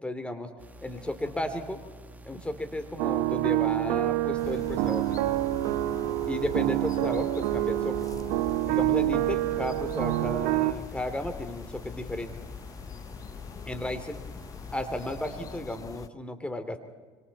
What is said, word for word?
Entonces, digamos, en el socket básico, un socket es como donde va puesto el procesador. Y depende del procesador, pues cambia el socket. Digamos, en Intel, cada procesador, cada, cada gama tiene un socket diferente. En Ryzen, hasta el más bajito, digamos, uno que valga